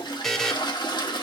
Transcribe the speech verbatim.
(no speech)